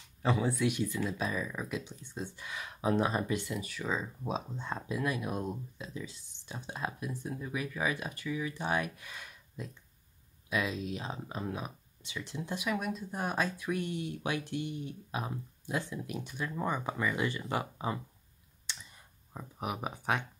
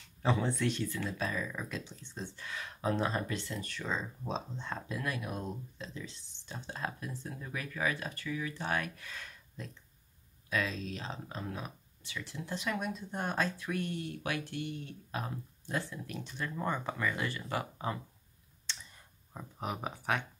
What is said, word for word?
I won't say she's in a better or good place because I'm not one hundred percent sure what will happen. I know that there's stuff that happens in the graveyard after you die. Like, I, um, I'm not certain. That's why I'm going to the I three Y D um, lesson thing to learn more about my religion. But, um, or about the fact